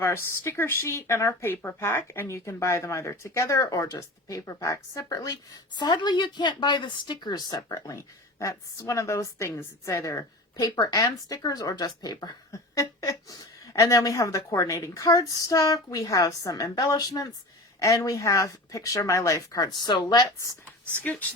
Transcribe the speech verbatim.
our sticker sheet and our paper pack, and you can buy them either together or just the paper pack separately. Sadly, you can't buy the stickers separately. That's one of those things. It's either paper and stickers or just paper. And then we have the coordinating cardstock. We have some embellishments, and we have Picture My Life cards. So let's scooch